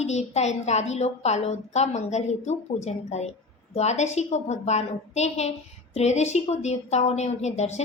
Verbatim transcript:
देवता इंद्र आदि लोकपालों का मंगल हेतु पूजन करें। द्वादशी को भगवान उठते हैं। त्रयोदशी को देवताओं ने उन्हें दर्शन